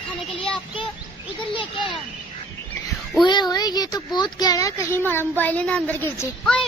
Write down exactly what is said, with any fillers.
खाने के लिए आपके इधर लेके आए हैं। ओए ओए ये तो बहुत गहरा है, कहीं हमारा मोबाइल ना अंदर गिर जाए।